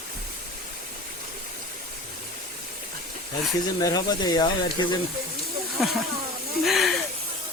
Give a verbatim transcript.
Herkese merhaba de ya. Herkese